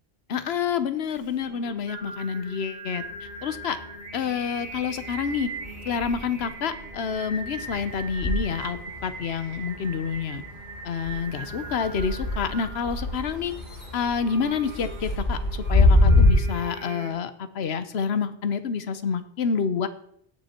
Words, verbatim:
Heeh, bener bener bener, banyak makanan diet. Terus Kak, eee, kalau sekarang nih, selera makan Kakak, eee, mungkin selain tadi ini ya, alpukat yang mungkin dulunya, eee, nggak suka, jadi suka. Nah, kalau sekarang nih, eee, gimana nih kiat-kiat Kakak supaya Kakak tuh bisa, eee, apa ya, selera makannya itu bisa semakin luas